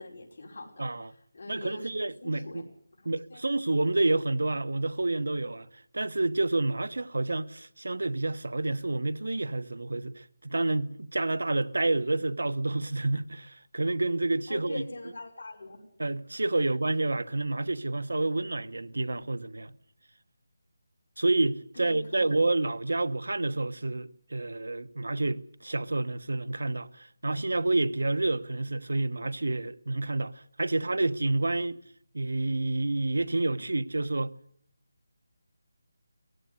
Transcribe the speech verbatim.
也挺好的。哦，呃，那可能是因为没松鼠也没松鼠，我们这也有很多啊，我的后院都有啊。但是就是麻雀好像相对比较少一点，是我没注意还是怎么回事？当然，加拿大的呆蛾是到处都是的，可能跟这个气哦，候对，加拿大的大鹅。呃气候有关系吧。可能麻雀喜欢稍微温暖一点的地方或者怎么样。所以在嗯，可在能。我老家武汉的时候是呃麻雀小时候能是能看到，然后新加坡也比较热，可能是所以麻雀能看到，而且它那个景观也也挺有趣，就是说